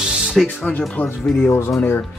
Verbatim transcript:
six hundred plus videos on there.